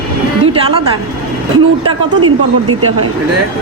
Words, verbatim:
দুইটা আলাদা? ফ্লুটটা কতদিন পর পর দিতে হয়?